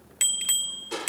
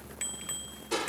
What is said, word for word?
(no speech)